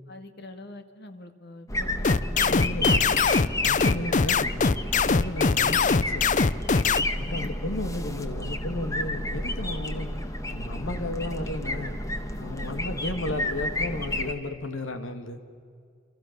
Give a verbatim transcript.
பாதிக்கிற அளவாச்சும் நம்மளுக்கு அந்த பொண்ணு வந்து அந்த பொண்ணு வந்து எதுக்கு அம்மாக்காகலாம் வந்து அவங்க அம்மா கேம் விளையாடுறதுக்காக ஃபோன் வாங்குறதுக்காக இந்த மாதிரி பண்ணுறான் வந்து